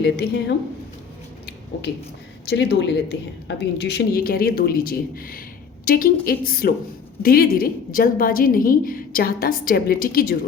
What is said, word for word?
लेते हैं हम। ओके चलिए दो ले लेते हैं। अभी इंट्यूशन ये कह रही है दो लीजिए। टेकिंग इट स्लो, धीरे धीरे, जल्दबाजी नहीं चाहता, स्टेबिलिटी की जरूरत